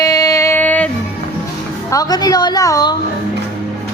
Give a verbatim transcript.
Ako ni Lola, oh.